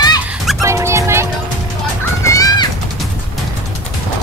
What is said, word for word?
ไปโรงเรียนไหม